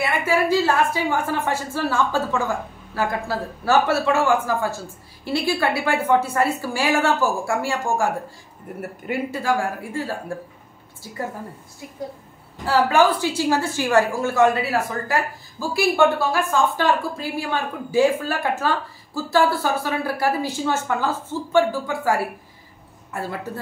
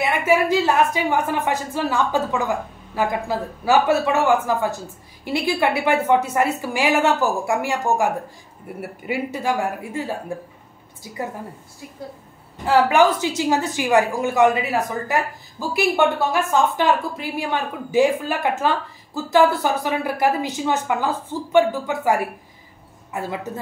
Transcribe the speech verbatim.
எனக்கு தெரிஞ்சு last time Vasana ஃபேஷன்ஸ்ல நாற்பது புடவை நான் கட்டினது, நாற்பது புடவை வாசனா ஃபேஷன்ஸ். இன்னைக்கு கண்டிப்பா இது ஃபார்ட்டி சாரீஸ்க்கு மேல தான் போகும், கம்மியா போகாது. இது இந்த பிரிண்ட் தான் வேற, இது இல்ல அந்த ஸ்டிக்கர் தானே. ஸ்டிக்கர் பிளவுஸ் ஸ்டிச்சிங் வந்து ஸ்ரீவாரி. உங்களுக்கு ஆல்ரெடி நான் சொல்லிட்டேன். புக்கிங் போட்டுக்கோங்க. சாஃப்டா இருக்கும், பிரீமியமா இருக்கும், டே ஃபுல்லா கட்டலாம், குத்தாது, சொர சொரன்னு இருக்காது, மிஷின் வாஷ் பண்ணலாம். Super duper sorry. அது மட்டும் தான்.